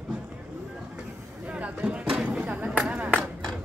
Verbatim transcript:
จับได้ไหมจับได้ไหม